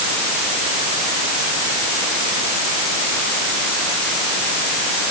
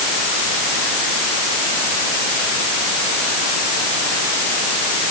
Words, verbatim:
(no speech)